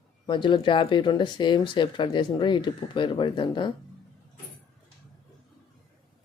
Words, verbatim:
మధ్యలో gap ఇటుంటే same shape cut చేసినప్పుడు ఈ టిప్ ఉపయోగపడుతుందంట.